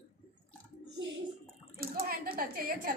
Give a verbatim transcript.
ఇంకో హ్యాండ్ తో టచ్ చేయొచ్చు.